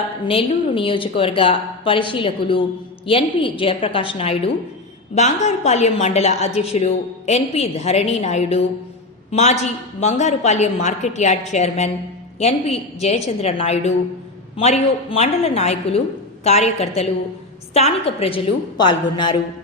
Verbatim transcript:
నెల్లూరు నియోజకవర్గ పరిశీలకులు ఎన్పి జయప్రకాష్ నాయుడు, బంగారుపాలెం మండల అధ్యక్షులు ఎన్పి ధరణి నాయుడు, మాజీ Bangarupalem market yard chairman ఎన్పి Jayachandra Naidu మరియు మండల నాయకులు, కార్యకర్తలు, స్థానిక ప్రజలు పాల్గొన్నారు.